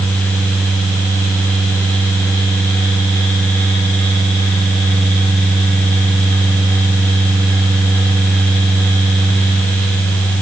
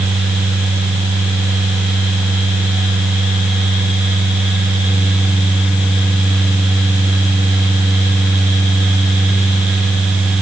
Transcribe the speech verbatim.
(no speech)